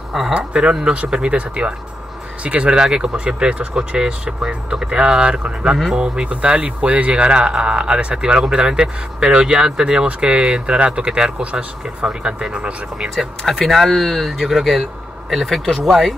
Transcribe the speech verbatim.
Ajá. Pero no se permite desactivar. Sí que es verdad que, como siempre, estos coches se pueden toquetear con el Black uh-huh. Home y con tal, y puedes llegar a, a, a desactivarlo completamente, pero ya tendríamos que entrar a toquetear cosas que el fabricante no nos recomienda. Sí, al final yo creo que el, el efecto es guay,